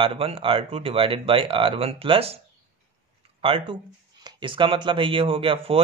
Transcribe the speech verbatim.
Are one are two divided by are one plus are to. इसका मतलब है ये हो गया फोर